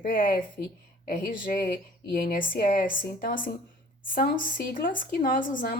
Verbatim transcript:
P F, R G, I N S S. Então, assim, são siglas que nós usamos